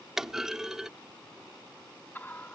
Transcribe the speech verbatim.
(no speech)